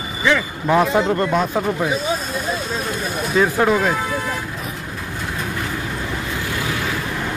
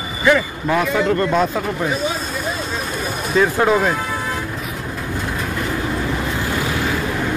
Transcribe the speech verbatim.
बासठ रुपये बासठ रुपये तिरसठ हो गए।